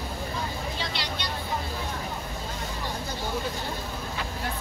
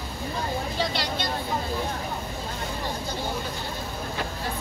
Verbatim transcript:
여기 안녕.